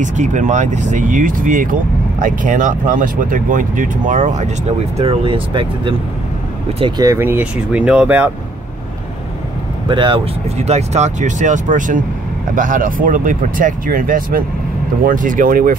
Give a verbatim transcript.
Please keep in mind this is a used vehicle. I cannot promise what they're going to do tomorrow. I just know we've thoroughly inspected them. We take care of any issues we know about. But uh, if you'd like to talk to your salesperson about how to affordably protect your investment, the warranties go anywhere